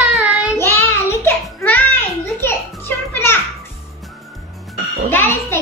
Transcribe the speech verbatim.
Yeah, look at mine. Look at Triple X. That is the